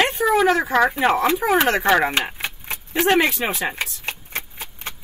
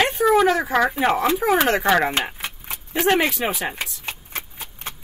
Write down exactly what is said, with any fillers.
I throw another card? No, I'm throwing another card on that. Because that makes no sense.